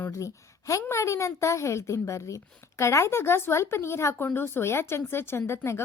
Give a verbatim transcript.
ನೋಡ್ರಿ. ಹೆಂಗ್ ಮಾಡಿನಂತ ಹೇಳ್ತೀನಿ ಬರ್ರಿ. ಕಡಾಯ್ದಾಗ ಸ್ವಲ್ಪ ನೀರ್ ಹಾಕೊಂಡು ಸೋಯಾ ಚಂಕ್ಸ್ ಚಂದತ್ನಾಗ